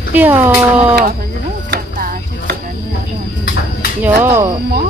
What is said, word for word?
Iya. Yo.